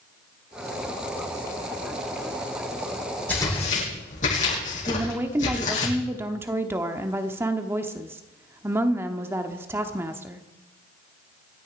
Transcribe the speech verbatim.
He had been awakened by the opening of the dormitory door and by the sound of voices. Among them was that of his taskmaster.